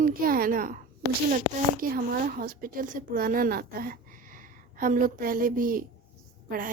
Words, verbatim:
क्या है ना, मुझे लगता है कि हमारा हॉस्पिटल से पुराना नाता है। हम लोग पहले भी पढ़ाई